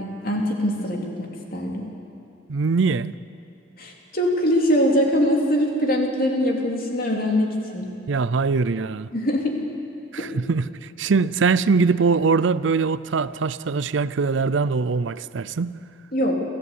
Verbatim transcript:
Antik Mısır'a gitmek isterdim. Niye? Çok klişe olacak ama sırf piramitlerin yapılışını öğrenmek için. Ya hayır ya. Şimdi sen şimdi gidip o orada böyle o ta- taş taşıyan kölelerden de ol- olmak istersin. Yok.